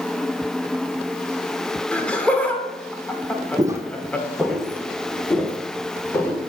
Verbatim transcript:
(no speech)